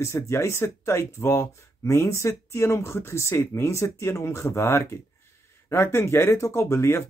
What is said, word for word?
is dit juist 'n tyd waar mense teen hom goed gesê het, mense teen hom gewerk het. Nou ek dink jy het dit ook al beleef